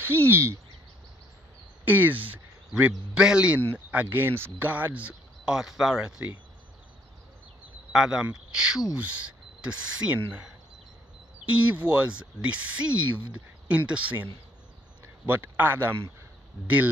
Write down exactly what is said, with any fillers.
he is rebelling against God's authority, Adam chose to sin. Eve was deceived into sin, but Adam delivered.